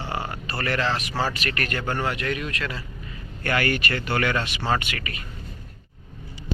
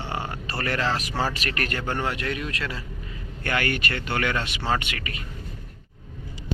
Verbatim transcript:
Dholera smart city જે બનવા જઈ રહ્યું છે ને એ આ છે ધોલેરા સ્માર્ટ સિટી।